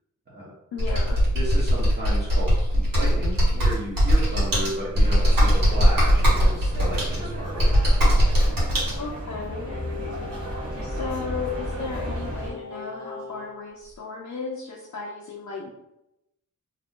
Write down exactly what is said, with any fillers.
Yeah. This is sometimes called heat lightning, where you hear thunder, but you don't see the flash because the lightning is far away. Okay. So, is there any way to know how far away a storm is just by using light?